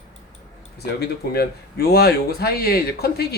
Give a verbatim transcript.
그래서 여기도 보면 요와 요 사이에 이제 컨택이